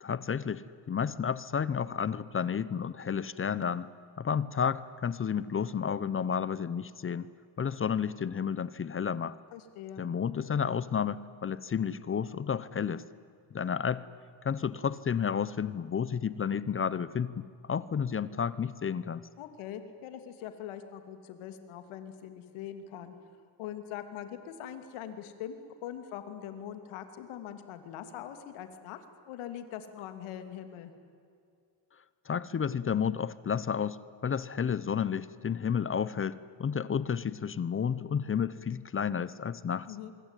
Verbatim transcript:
Tatsächlich, die meisten Apps zeigen auch andere Planeten und helle Sterne an, aber am Tag kannst du sie mit bloßem Auge normalerweise nicht sehen, weil das Sonnenlicht den Himmel dann viel heller macht. Der Verstehe. Mond ist eine Ausnahme, weil er ziemlich groß und auch hell ist. Mit einer App kannst du trotzdem herausfinden, wo sich die Planeten gerade befinden, auch wenn du sie am Tag nicht sehen kannst. Okay, ja, das ist ja vielleicht mal gut zu wissen, auch wenn ich sie nicht sehen kann. Und sag mal, gibt es eigentlich einen bestimmten Grund, warum der Mond tagsüber manchmal blasser aussieht als nachts, oder liegt das nur am hellen Himmel? Tagsüber sieht der Mond oft blasser aus, weil das helle Sonnenlicht den Himmel aufhält und der Unterschied zwischen Mond und Himmel viel kleiner ist als nachts. Mhm.